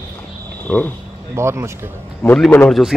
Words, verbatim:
बहुत मुश्किल है। मुरली मनोहर जोशी